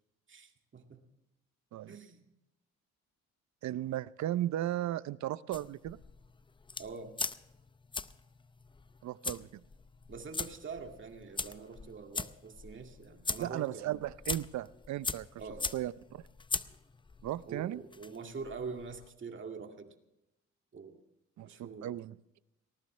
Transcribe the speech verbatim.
طيب، المكان ده انت رحته قبل كده؟ اه. رحته قبل كده. بس انت مش تعرف يعني اذا انا رحت ولا لا، بس ماشي يعني انا لا، انا رحت يعني. بسألك انت انت اه. كشخصيا رحت رحت يعني. و- ومشهور قوي وناس كتير قوي راحته. و- مشهور ومشهور. قوي.